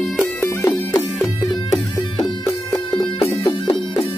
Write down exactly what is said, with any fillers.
(no speech)